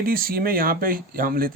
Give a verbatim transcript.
D C में यहाँ पे हम लेते